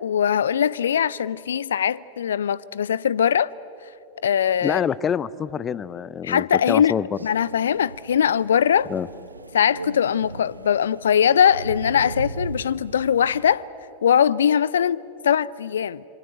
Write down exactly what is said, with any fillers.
وهقول لك ليه، عشان في ساعات لما كنت بسافر بره. لا انا بتكلم على السفر هنا، ما مش حتى بتكلم على السفر هنا ما بره. انا هفهمك، هنا او بره اه. ساعات كنت ببقى مق... ببقى مقيده لان انا اسافر بشنطه ظهر واحده واقعد بيها مثلا سبعة ايام.